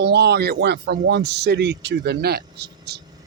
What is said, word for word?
long it went from one city to the next.